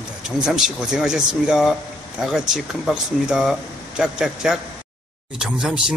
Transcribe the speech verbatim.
정삼씨 고생하셨습니다. 다 같이 큰 박수입니다. 짝짝짝. 정삼씨는